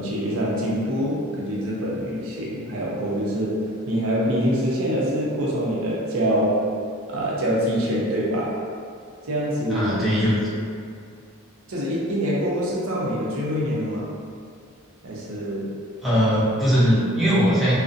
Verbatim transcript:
学业上进步，根据日本旅行，还有过后就是你还你已经实现了是扩充你的交啊、交际圈，对吧？这样啊，子，对，就就是一一年过后是到你的最后一年了吗？还是呃，不是不是，因为我现在